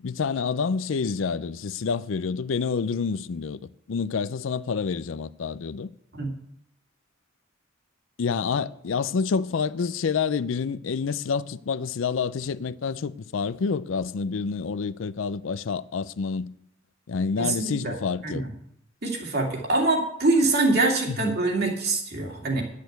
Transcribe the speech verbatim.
Bir tane adam şey rica ediyordu, işte silah veriyordu, beni öldürür müsün diyordu. Bunun karşısında sana para vereceğim hatta diyordu. Hı. Yani a- aslında çok farklı şeyler değil. Birinin eline silah tutmakla silahla ateş etmekten çok bir farkı yok. Aslında birini orada yukarı kaldırıp aşağı atmanın yani neredeyse hiçbir Kesinlikle. farkı yok. Hiçbir fark yok. Ama bu insan gerçekten ölmek istiyor. Hani